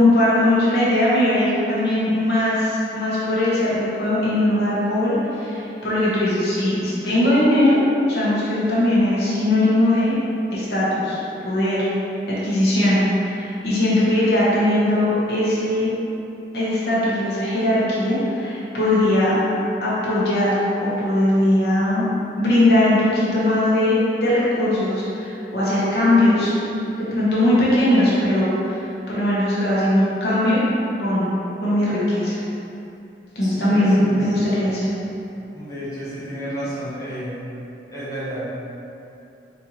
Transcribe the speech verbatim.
Para mucho la idea, me iba a ir también más, más por el ser rico en un lugar pobre, por lo que tú dices, si, si tengo dinero, sabemos que eso también es sinónimo de estatus, poder, adquisición, y siento que ya teniendo ese ese estatus o esa jerarquía podría apoyar o podría brindar un poquito más de, de recursos o hacer cambios, de pronto muy pequeños, pero por lo menos estoy haciendo un cambio con, con mi riqueza. Entonces Sí, también sí, me gustaría sí. eso. De hecho, sí tienes razón. Eh, es verdad.